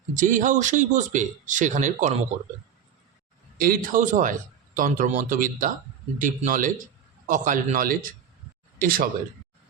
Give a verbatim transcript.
যেই হাউসেই বসবে সেখানের কর্ম করবেন। এইট হাউস হয় তন্ত্রমন্ত্রবিদ্যা, ডিপ নলেজ, অকাল্ট নলেজ এসবের।